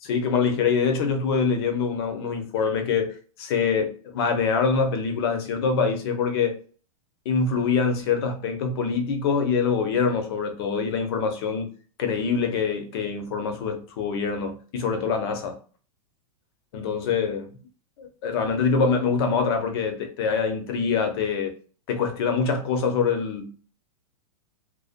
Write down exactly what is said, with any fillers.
Sí, qué más ligera. Y de hecho yo estuve leyendo una- unos informes que se banearon las películas de ciertos países porque influían ciertos aspectos políticos y del gobierno sobre todo, y la información creíble que, que informa su, su gobierno, y sobre todo la NASA. Entonces, realmente tipo, me, me gusta más otra porque te, te da intriga, te, te cuestiona muchas cosas sobre el,